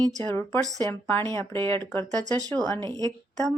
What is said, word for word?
જરૂર પડશે એમ પાણી આપણે એડ કરતા જશું અને એકદમ